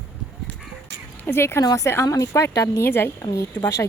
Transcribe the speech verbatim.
যে এখানেও আছে আম, আমি কয়েকটা নিয়ে যাই, আমি একটু বাসায়